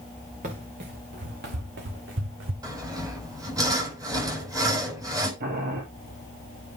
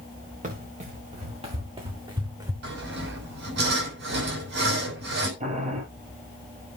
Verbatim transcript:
(no speech)